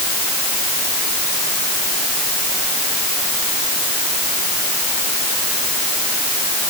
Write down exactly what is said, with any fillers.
(no speech)